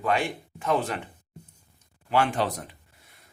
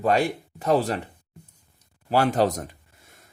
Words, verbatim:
y thousand, one thousand.